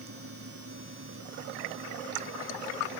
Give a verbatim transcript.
(no speech)